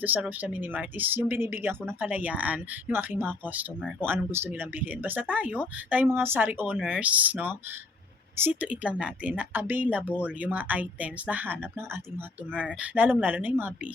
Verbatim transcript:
sa Rocha Mini Mart is yung binibigyan ko ng kalayaan yung aking mga customer kung anong gusto nilang bilhin. Basta tayo, tayong mga sari owners, no, see to it lang natin na available yung mga items na hanap ng ating mga tumer, lalong-lalo na yung mga